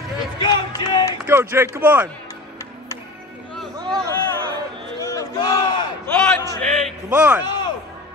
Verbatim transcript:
Let's go, Jake! Go, Jake, come on! Come on! Come on, Jake! Come on!